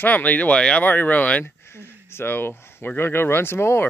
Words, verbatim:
something either way. I've already run, so we're gonna go run some more.